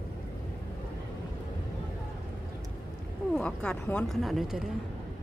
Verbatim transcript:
โอ้อากาศร้อนขนาดเลยจ้ะเด้อ